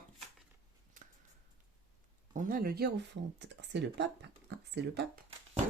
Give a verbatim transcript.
On a le hiérophante. C'est le pape. Hein, c'est le pape.